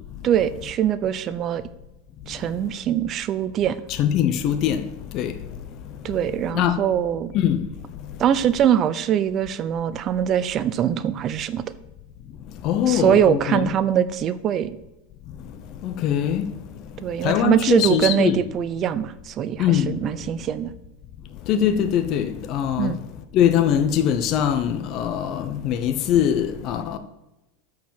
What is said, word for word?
对，去那个什么诚品书店。诚品书店，对。对，然那后嗯，当时正好是一个什么，他们在选总统还是什么的，所以哦我看，OK 他们的集会。OK，对，因为台湾确他们制度实是，跟内地不一样嘛，所以还是嗯，蛮新鲜的。对对对对对，呃，嗯，对他们基本上呃每一次啊、呃